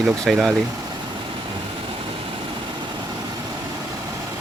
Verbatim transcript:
ilog sa ilalim.